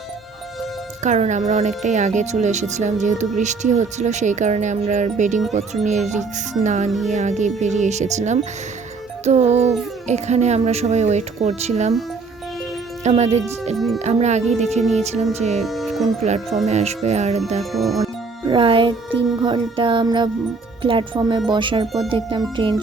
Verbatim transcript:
কারণ আমরা অনেকটাই আগে চলে এসেছিলাম, যেহেতু বৃষ্টি হচ্ছিল সেই কারণে আমরা বেডিংপত্র নিয়ে রিস্ক না নিয়ে আগে বেরিয়ে এসেছিলাম। তো এখানে আমরা সবাই ওয়েট করছিলাম। আমাদের আমরা আগেই দেখে নিয়েছিলাম যে কোন প্ল্যাটফর্মে আসবে। আর দেখো প্রায় তিন ঘন্টা আমরা প্ল্যাটফর্মে বসার পর দেখলাম ট্রেন